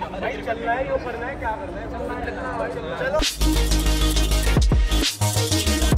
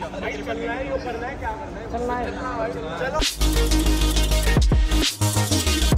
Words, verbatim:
चलना है, ऊपर है, क्या करना है, चलना है, चलो।